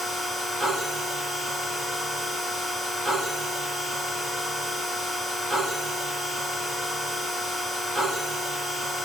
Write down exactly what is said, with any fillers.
(no speech)